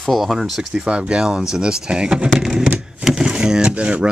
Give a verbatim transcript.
full one hundred sixty-five gallons in this tank, and then it runs